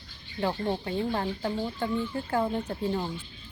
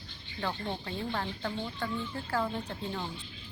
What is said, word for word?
ดอกหมกก็ยังบานตะมูตะมีคือเก่านะจ๊ะพี่น้อง